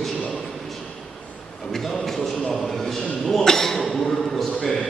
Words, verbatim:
social love and vision. And without social love and vision, no amount of rural prosperity